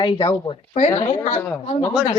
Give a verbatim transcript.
જવું પડે